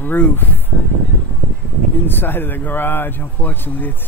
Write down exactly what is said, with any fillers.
roof inside of the garage. Unfortunately, it's